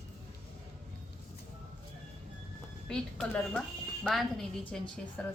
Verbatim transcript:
પીઠ કલરમાં બાંધણી ડિઝાઇન છે સરસ